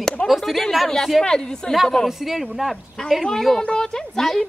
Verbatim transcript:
osireli na rusye na rusireli bunabi eri buyo